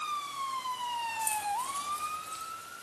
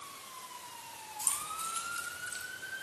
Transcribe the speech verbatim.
(no speech)